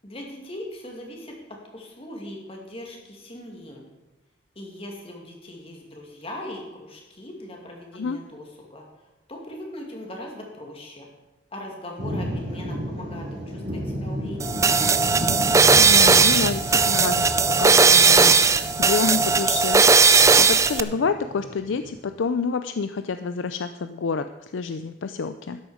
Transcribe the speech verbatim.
Для детей все зависит от условий и поддержки семьи. И если у детей есть друзья и кружки для проведения Мгм. досуга, то привыкнуть им гораздо проще, а разговоры о переменах помогают им чувствовать себя увереннее. Да, действительно, как делом по душе. А подскажи, бывает такое, что дети потом, ну, вообще не хотят возвращаться в город после жизни в поселке?